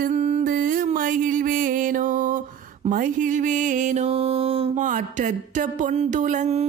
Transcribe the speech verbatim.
இருந்து மகிழ்வேனோ மகிழ்வேனோ மாற்றற்ற பொன்துலங்